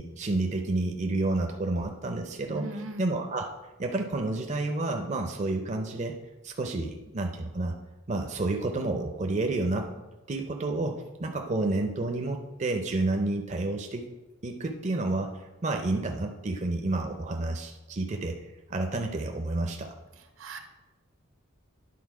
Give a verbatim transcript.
心理的にいるようなところもあったんですけど、うんうん。でも、あ、やっぱりこの時代は、まあ、そういう感じで、少し、なんていうのかな、まあ、そういうことも起こり得るよなっていうことを、なんかこう念頭に持って柔軟に対応していくっていうのは、まあいいんだなっていうふうに今お話聞いてて改めて思いました。